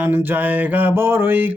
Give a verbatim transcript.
জায়গা বড়ই